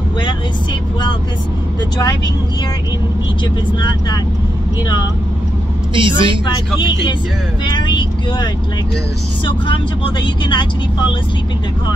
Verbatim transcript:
well, it's safe well, because the driving here in Egypt is not that, you know, easy. Good, but he is yeah. very good, like yeah. so comfortable that you can actually fall asleep in the car.